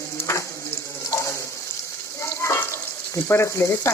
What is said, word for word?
परतलेले